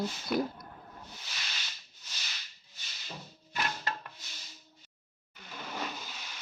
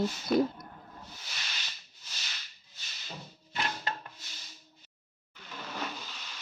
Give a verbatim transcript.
নিচ্ছি।